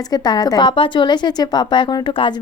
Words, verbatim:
আজকে তাড়াতাড়ি পাপা চলে এসেছে, পাপা এখন একটু কাজ